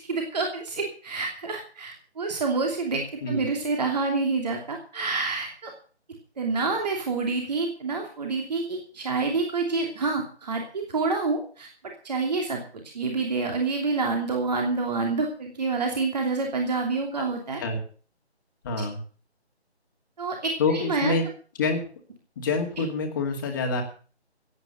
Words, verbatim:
देखो मुझे वो समोसे देख के तो मेरे से रहा नहीं जाता। तो इतना मैं फूडी थी, इतना फूडी थी कि शायद ही कोई चीज़, हाँ, खाती थोड़ा हूँ, बट चाहिए सब कुछ, ये भी दे और ये भी लान दो, आन दो, आन दो करके वाला सीन था, जैसे पंजाबियों का होता है। अच्छा, जी, हाँ। तो एक तो टाइम आया इसमें जब जंक जंक जी। फूड में कौन-सा ज़्यादा